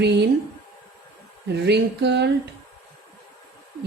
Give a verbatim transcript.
green, wrinkled,